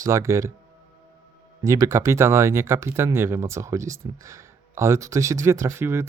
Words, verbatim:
Szlagier. Niby kapitan, ale nie kapitan, nie wiem o co chodzi z tym. Ale tutaj się dwie trafiły